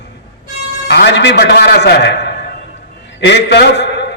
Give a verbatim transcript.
आज भी बंटवारा सा है। एक तरफ